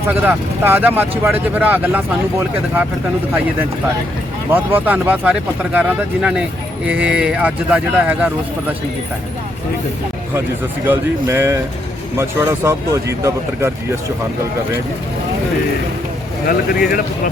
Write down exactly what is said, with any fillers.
ਸਕਦਾ ਤਾਂ ਆਦਾ ਮਾਛੀਵਾੜੇ 'ਚ ਫਿਰ ਆਹ ਗੱਲਾਂ ਸਾਨੂੰ ਬੋਲ ਕੇ ਦਿਖਾ, ਫਿਰ ਤੈਨੂੰ ਦਿਖਾਈਏ ਦਿਨ ਚਤਾਰੇ। ਬਹੁਤ ਬਹੁਤ ਧੰਨਵਾਦ ਸਾਰੇ ਪੱਤਰਕਾਰਾਂ ਦਾ ਜਿਨ੍ਹਾਂ ਨੇ ਇਹ ਅੱਜ ਦਾ ਜਿਹੜਾ ਹੈਗਾ ਰੋਸ ਪ੍ਰਦਰਸ਼ਨ ਕੀਤਾ ਹੈ। ਹਾਂਜੀ, ਸਤਿ ਸ਼੍ਰੀ ਅਕਾਲ ਜੀ। ਮੈਂ ਮਾਛੀਵਾੜਾ ਸਾਹਿਬ ਤੋਂ ਅਜੀਤ ਦਾ ਪੱਤਰਕਾਰ ਜੀ ਐਸ ਚੌਹਾਨ ਗੱਲ ਕਰ ਰਿਹਾ ਜੀ। ਤੇ ਗੱਲ ਕਰੀਏ ਜਿਹੜਾ